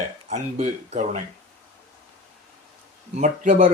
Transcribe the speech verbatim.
அன்பு கருணை. மற்றவர்